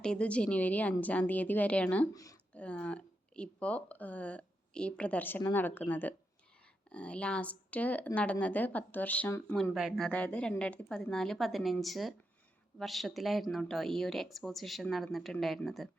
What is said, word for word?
ഇത് ജനുവരി അഞ്ചാം തീയതി വരെയാണ് ഇപ്പോൾ ഈ പ്രദർശനം നടക്കുന്നത്. ലാസ്റ്റ് നടന്നത് പത്ത് വർഷം മുൻപായിരുന്നു. അതായത് രണ്ടായിരത്തി പതിനാല് പതിനഞ്ച് വർഷത്തിലായിരുന്നു കേട്ടോ ഈ ഒരു എക്സ്പോസിഷൻ നടന്നിട്ടുണ്ടായിരുന്നത്.